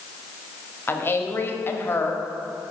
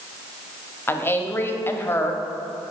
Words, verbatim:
I'm angry and hurt.